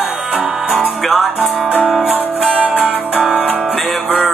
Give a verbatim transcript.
got